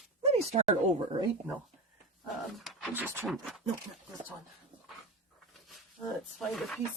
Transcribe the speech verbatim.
let me start over, right? No. Um, I just turned, no, not this one. Let's find a piece